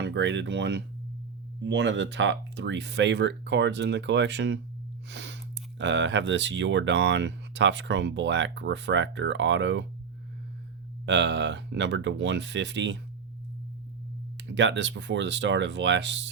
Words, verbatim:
ungraded one. One of the top three favorite cards in the collection. Uh, have this Jordan Topps Chrome Black Refractor Auto, uh, numbered to one fifty. Got this before the start of last